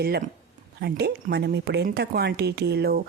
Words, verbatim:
బెల్లం అంటే మనం ఇప్పుడు ఎంత క్వాంటిటీలో